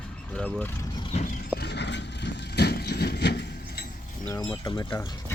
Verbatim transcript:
બરાબર અને આમાં ટમેટા